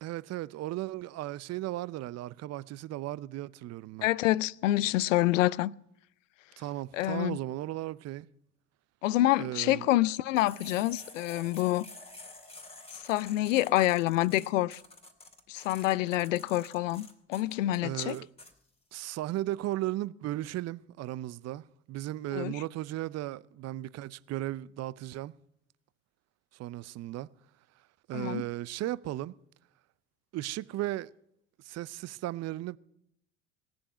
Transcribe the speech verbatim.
Evet, evet, oradan a, şey de vardı herhalde, arka bahçesi de vardı diye hatırlıyorum ben. Evet evet, onun için sordum zaten. Tamam, tamam, o Ee, zaman oralar okey. O zaman şey Ee, konusunda ne yapacağız? Ee, bu sahneyi ayarlama, dekor, sandalyeler, dekor falan. Onu kim e, halledecek? Sahne dekorlarını bölüşelim aramızda. Bizim e, Olur. Murat Hoca'ya da ben birkaç görev dağıtacağım sonrasında. Tamam. Ee, şey yapalım. Işık ve ses sistemlerini